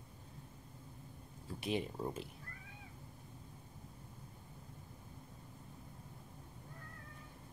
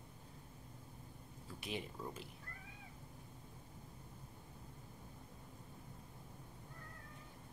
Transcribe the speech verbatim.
You get it, Ruby.